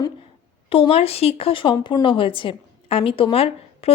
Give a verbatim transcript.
তোমার শিক্ষা সম্পূর্ণ হয়েছে। আমি তোমার